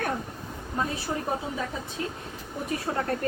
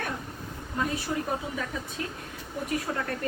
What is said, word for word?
Maheshwari cotton দেখাচ্ছি পঁচিশশো টাকায়।